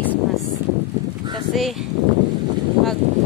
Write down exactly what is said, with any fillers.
Christmas. Kasi pag